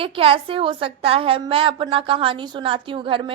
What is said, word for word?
ये कैसे हो सकता है? मैं अपना कहानी सुनाती हूँ घर में।